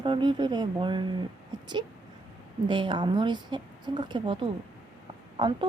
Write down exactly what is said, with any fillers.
일일에 뭘 했지? 근데 아무리 세, 생각해봐도 안 떠.